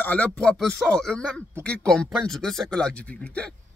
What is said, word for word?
à leur propre sort eux-mêmes pour qu'ils comprennent ce que c'est que la difficulté.